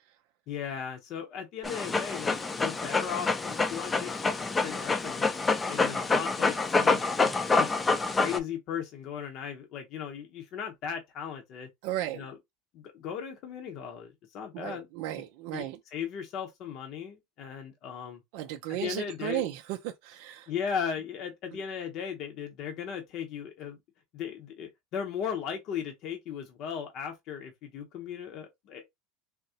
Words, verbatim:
Yeah, so at the end of the day, like, you're better off doing things than having, you know, not like some crazy person going to an Ivy like, you know, i if you're not that talented, you Right. know, g go to a community college, it's not Right, bad. right, Y right. save yourself some money, and, um, A at degree the is end a of the day degree. Yeah, y at at the end of the day, they they they're gonna take you, uh they they they're more likely to take you as well after if you do commu uh, eh